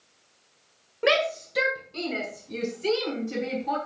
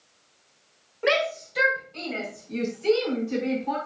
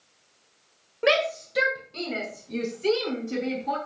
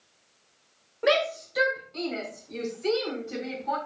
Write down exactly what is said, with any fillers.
Mister Penis, you seem to be point-